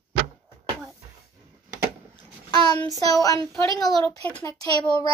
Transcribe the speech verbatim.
What? Um, so I'm putting a little picnic table right